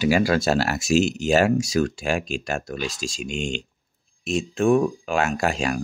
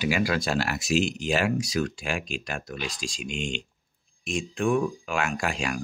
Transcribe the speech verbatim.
dengan rencana aksi yang sudah kita tulis di sini. Itu langkah yang